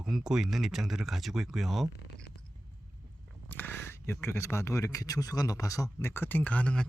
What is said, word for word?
머금고 있는 입장들을 가지고 있고요. 옆쪽에서 봐도 이렇게 층수가 높아서 네, 커팅 가능한